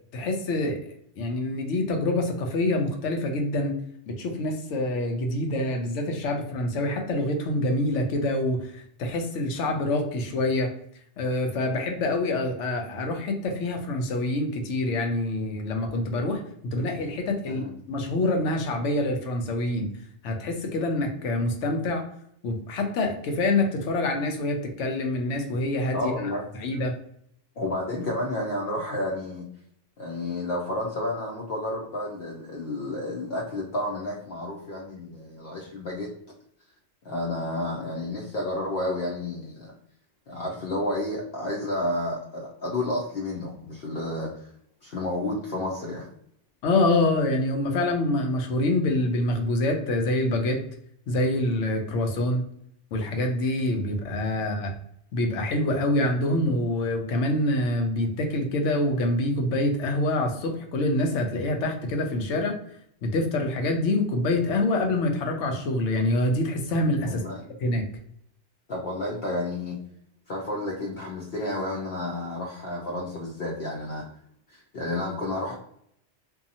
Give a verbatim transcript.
تحس يعني إن دي تجربة ثقافية مختلفة جدًا، بتشوف ناس آه، جديدة، بالذات الشعب الفرنساوي حتى لغتهم جميلة كده، وتحس الشعب راقي شوية. آآ، فباحب أوي أ أ أروح حتة فيها فرنساويين كتير، يعني لمّا كنت باروح كنت بانقي الحتت المشهورة إنها شعبية للفرنساويين، هتحس كده إنك مستمتع، وحتى كفاية إنك تتفرج على الناس وهي بتتكلم، الناس وهي اه هادية والله. سعيدة. وبعدين كمان يعني هنروح يعني، يعني لو فرنسا بقى انا هموت واجرب بقى ال ال ال الاكل بتاعهم هناك معروف يعني، ال- العيش الباجيت. انا يعني نفسي اجربه قوي يعني. عارف اللي هو ايه، عايز أ- ادوق الاصلي منه، مش اللي مش اللي موجود في مصر يعني. اه اه آه، يعني هم فعلا م- مشهورين بال- بالمخبوزات زي الباجيت، زي الكرواسون، والحاجات دي بيبقى بيبقى حلو قوي عندهم، و- وكمان آه، بيتاكل كده وجنبيه كوباية قهوة على الصبح. كل الناس هتلاقيها تحت كده في الشارع بتفطر الحاجات دي وكوباية قهوة قبل ما يتحركوا على الشغل، يعني دي تحسها من والله. الأساسيات هناك. طب والله انت يعني مش عارف اقول لك إيه، انت حمستني قوي ان انا اروح فرنسا بالذات يعني. انا يعني انا ممكن اروح